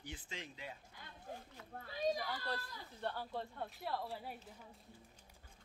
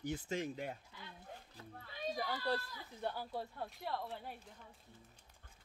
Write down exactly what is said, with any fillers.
He's staying there. Mm. This is the uncle's. This is the uncle's house. She organized the house. Mm.